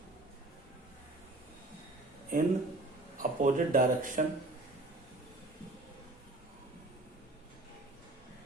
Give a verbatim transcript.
in opposite direction